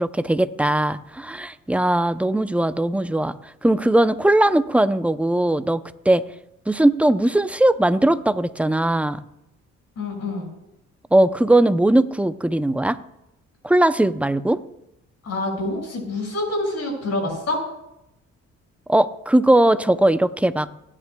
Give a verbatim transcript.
그렇게 되겠다. 야, 너무 좋아, 너무 좋아. 그럼 그거는 콜라 넣고 하는 거고, 너 그때 무슨 또 무슨 수육 만들었다고 그랬잖아. 응, 응. 어, 그거는 뭐 넣고 끓이는 거야? 콜라 수육 말고? 아, 너 혹시 무수분 수육 들어봤어? 어, 그거 저거 이렇게 막